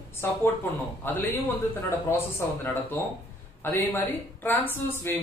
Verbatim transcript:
Support பண்ணும், அதுலயும் வந்து தன்னோட ப்ராசஸ வந்து நடத்தும். அதே மாதிரி டிரான்ஸ்வர்ஸ் வேவ்